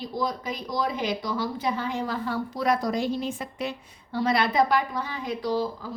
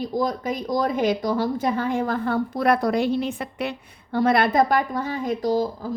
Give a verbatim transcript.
और कहीं और है तो हम जहाँ है वहाँ हम पूरा तो रह ही नहीं सकते, हमारा आधा पार्ट वहाँ है तो हम